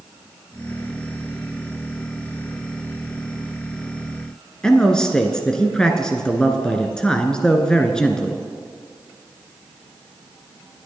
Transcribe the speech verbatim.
M O states that he practices the love bite at times, though very gently.